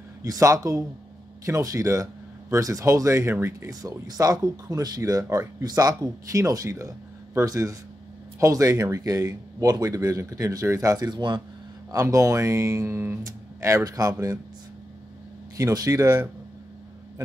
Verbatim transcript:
Yusaku Kinoshita versus Jose Henrique. So Yusaku Kinoshita, or Yusaku Kinoshita versus Jose Henrique, welterweight division, contender series. How I see this one? I'm going average confidence. Kinoshita.